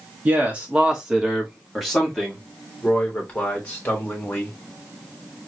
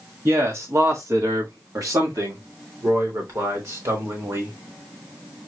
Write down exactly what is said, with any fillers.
Yes, lost it, or, or something, Roy replied stumblingly.